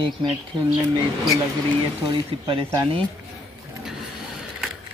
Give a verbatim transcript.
एक मैच खेलने में इसको लग रही है थोड़ी सी परेशानी।